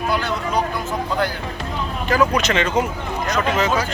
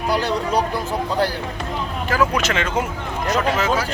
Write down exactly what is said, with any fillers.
তাহলে লোকজন সব কোথায় যাবে? কেন করছেন এরকম সঠিকভাবে কাজ?